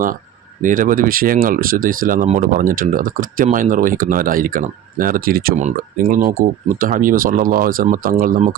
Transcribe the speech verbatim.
നിരവധി വിഷയങ്ങൾ വിശുദ്ധ ഇസ്ലാം നമ്മോട് പറഞ്ഞിട്ടുണ്ട്. അത് കൃത്യമായി നിർവഹിക്കുന്നവരായിരിക്കണം. നേരെ തിരിച്ചുമുണ്ട്. നിങ്ങൾ നോക്കൂ, മുത്ത് ഹബീബ് സല്ലല്ലാഹു അലൈഹി വസല്ലം തങ്ങൾ നമുക്ക്